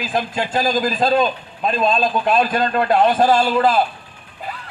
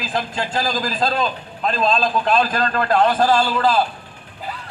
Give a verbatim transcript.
చర్చలకు పిలిచారు. మరి వాళ్లకు కావాల్సినటువంటి అవసరాలు కూడా